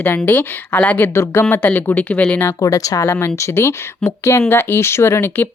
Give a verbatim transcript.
మంచిదండి. అలాగే దుర్గమ్మ తల్లి గుడికి వెళ్ళినా కూడా చాలా మంచిది. ముఖ్యంగా ఈశ్వరునికి